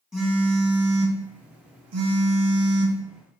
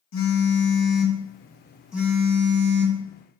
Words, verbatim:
(no speech)